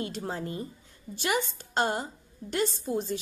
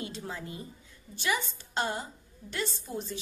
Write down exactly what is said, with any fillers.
need money, just a disposition.